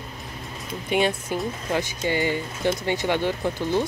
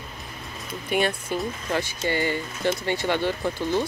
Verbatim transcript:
Não tem assim, eu acho que é tanto ventilador quanto luz.